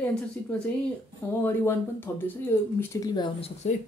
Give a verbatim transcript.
Answer सिटमा चाहिँ अगाडि वान पनि थप्दैछ, यो मिस्टेकली भए हुनसक्छ है।